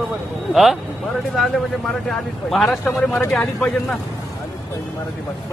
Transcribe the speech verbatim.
मराठी आले म्हणजे मराठी आलीच पाहिजे, महाराष्ट्रामध्ये मराठी आलीच पाहिजे ना, आलीच पाहिजे मराठी भाषा.